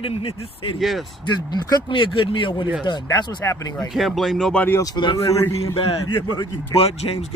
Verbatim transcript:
in the city. Yes. Just cook me a good meal when yes. it's done. That's what's happening right now. You can't now. blame nobody else for that food being bad. Yeah, but, but James